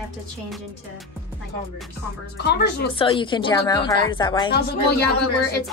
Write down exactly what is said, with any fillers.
I have to change into like Converse. Converse, or Converse will, so you can jam out hard. Is that why? Well, yeah, but we're it's